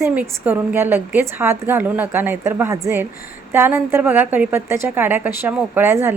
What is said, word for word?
हे मिक्स करून घ्या, लगेच हात घालू नका नाहीतर भाजेल. त्यानंतर बघा कढीपत्त्याच्या काड्या कशा मोकळ्या झाल्या.